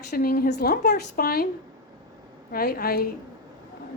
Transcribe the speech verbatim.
Actioning his lumbar spine, right? I